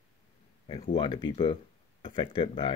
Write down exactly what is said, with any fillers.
and who are the people affected by